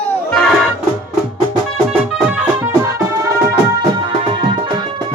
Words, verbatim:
(no speech)